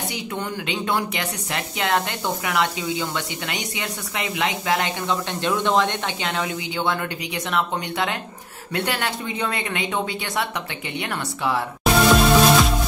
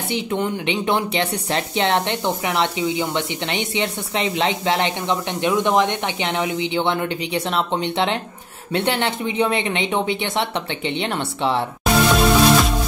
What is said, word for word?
ऐसी tone ringtone कैसे set किया जाता है। तो फ्रेंड आज की वीडियो में बस इतना ही। Share subscribe like bell icon का बटन जरूर दबा दे ताकि आने वाली वीडियो का नोटिफिकेशन आपको मिलता रहे। मिलते हैं नेक्स्ट वीडियो में एक नई टॉपिक के साथ, तब तक के लिए नमस्कार।